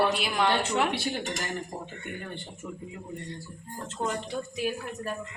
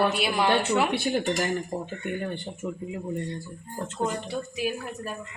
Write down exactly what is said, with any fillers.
দিয়ে মাংস ছিল তো, দেখ না কত তেল হয়, সব চর্বিগুলো বলে গেছে, কত তেল হয়েছে দেখো।